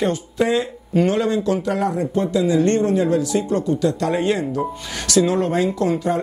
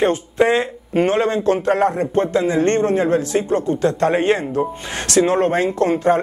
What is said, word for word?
que usted no le va a encontrar la respuesta en el libro ni el versículo que usted está leyendo, sino lo va a encontrar